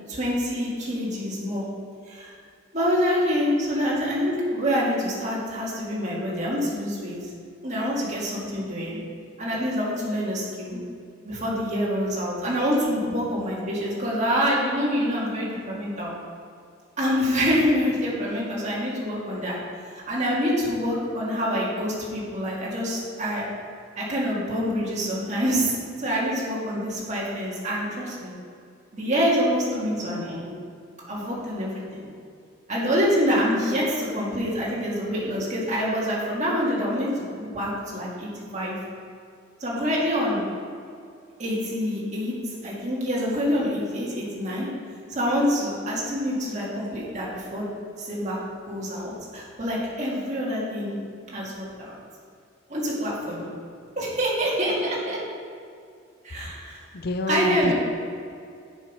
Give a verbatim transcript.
twenty kilograms more. But I was like, okay, so that I think where I need to start has to be my body. I want to lose weight. And I want to get something doing. And at least I want to learn a skill before the year runs out. And I want to work on my patience because I, you know me, you know, I'm very temperamental. I'm very, very temperamental, so I need to work on that. And I need to work on how I ghost people. Like I just, I, I kind of burn bridges sometimes. So I need to work on these five things. And trust me, the year is almost coming to an end. I've worked on everything. And the only thing that I'm yet to complete, I think, is the weight loss. Because I was like, from that hundred, I wanted to go back to like eighty-five. So I'm currently on eighty-eight. I think, yes, I'm currently on eighty-eight, eighty-nine. So I want to, I still need to like complete that before December goes out. But like every other thing has worked out. Want to clap for me? Gail, I am.